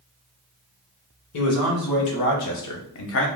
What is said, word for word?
He was on his way to Rochester and kindly